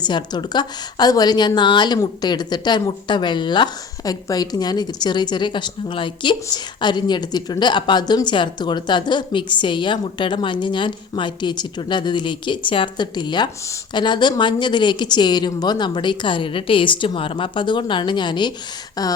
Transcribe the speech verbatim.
ചേർത്ത് കൊടുക്കുക. അതുപോലെ ഞാൻ നാല് മുട്ട എടുത്തിട്ട് ആ മുട്ട വെള്ള എഗ് വൈറ്റ് ഞാൻ ചെറിയ ചെറിയ കഷ്ണങ്ങളാക്കി അരിഞ്ഞെടുത്തിട്ടുണ്ട്. അപ്പോൾ അതും ചേർത്ത് കൊടുത്ത് അത് മിക്സ് ചെയ്യുക. മുട്ടയുടെ മഞ്ഞ ഞാൻ മാറ്റി വെച്ചിട്ടുണ്ട്, അത് ഇതിലേക്ക് ചേർത്തിട്ടില്ല. കാരണം അത് മഞ്ഞ ഇതിലേക്ക് ചേരുമ്പോൾ നമ്മുടെ ഈ കറിയുടെ ടേസ്റ്റ് മാറും. അപ്പോൾ അതുകൊണ്ടാണ് ഞാൻ